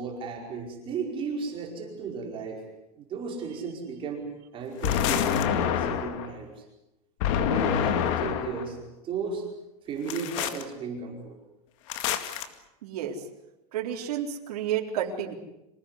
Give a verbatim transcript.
more habits, they give structure to the life. Those traditions become anchors in times. Changes, those familiar habits bring comfort. Yes, traditions create continuity.